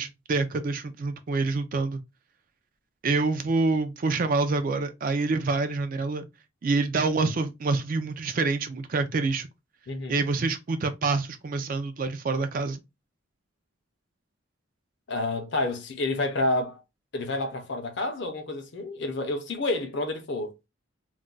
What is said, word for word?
décadas junto com eles lutando. Eu vou, vou chamá-los agora. Aí ele vai na janela e ele dá um, assov, um assovio muito diferente, muito característico. Uhum. E aí você escuta passos começando do lado de fora da casa. Uh, tá, eu, ele vai pra. Ele vai lá pra fora da casa? Alguma coisa assim? Ele vai, eu sigo ele pra onde ele for.